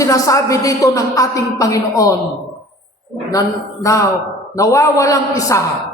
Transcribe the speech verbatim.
Sinasabi dito ng ating Panginoon na, na nawawalang isa